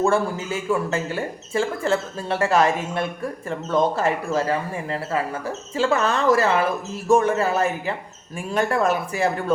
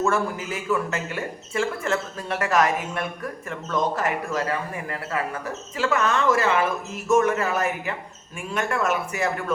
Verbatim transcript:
കൂടെ മുന്നിലേക്ക് ഉണ്ടെങ്കിൽ ചിലപ്പോൾ ചിലപ്പോൾ നിങ്ങളുടെ കാര്യങ്ങൾക്ക് ചിലപ്പോൾ ബ്ലോക്ക് ആയിട്ട് വരാമെന്ന് തന്നെയാണ് കാണുന്നത്. ചിലപ്പോൾ ആ ഒരാൾ ഈഗോ ഉള്ള ഒരാളായിരിക്കാം, നിങ്ങളുടെ വളർച്ചയെ അവർ